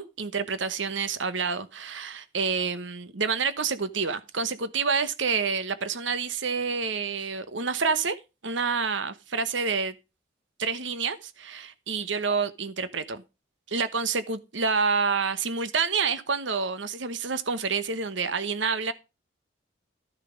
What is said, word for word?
interpretaciones hablado em, de manera consecutiva. Consecutiva es que la persona dice una frase, una frase de tres líneas y yo lo interpreto. La, consecu- la simultánea es cuando, no sé si has visto esas conferencias de donde alguien habla